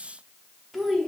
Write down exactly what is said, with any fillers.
Buyur.